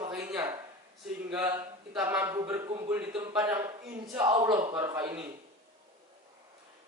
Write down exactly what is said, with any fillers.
sebagainya, sehingga kita mampu berkumpul di tempat yang insya Allah barokah ini.